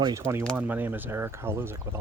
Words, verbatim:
twenty twenty-one. My name is Eric Haluzik with